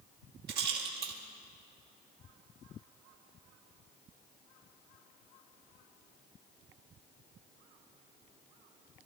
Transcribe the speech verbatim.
(no speech)